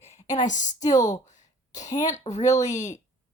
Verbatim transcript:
And I still can't really